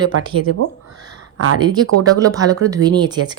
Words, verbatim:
পাঠিয়ে দেবো। আর এদিকে কৌটাগুলো ভালো করে ধুয়ে নিয়েছি আজকে।